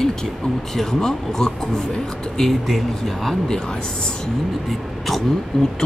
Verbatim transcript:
qui est entièrement recouverte et des lianes, des racines, des troncs, autant